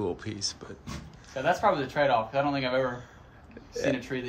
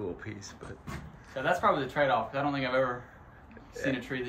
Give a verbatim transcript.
little piece, but. So that's probably the trade-off. I don't think I've ever seen a tree that